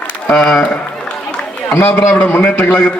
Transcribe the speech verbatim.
Anna Dravida Munnetra Kazhagam